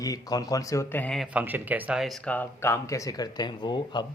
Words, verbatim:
ये कौन कौन से होते हैं, फंक्शन कैसा है इसका, काम कैसे करते हैं, वो अब